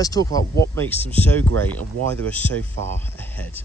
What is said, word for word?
Let's talk about what makes them so great and why they were so far ahead.